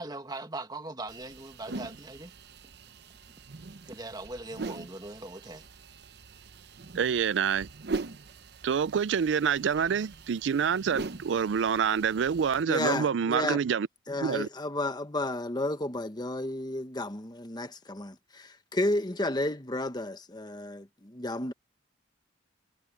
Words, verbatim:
Hello các bạn, có các bạn nghe các bạn làm gì đấy? Cái này là cái mong đuổi nó rồi thế. Đây này, so question dia na jangan deh, teaching answer or belong around the way one answer no mark ni jam. Aba aba lo ko ba joy gam next command. Ke inchale brothers jam